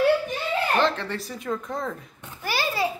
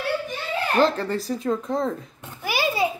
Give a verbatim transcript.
You did it! Look, and they sent you a card. Where is it?